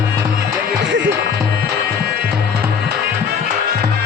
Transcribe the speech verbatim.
(no speech)